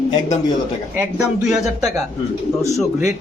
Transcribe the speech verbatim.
একদম দুই হাজার টাকা একদম দুই হাজার টাকা দর্শক রেট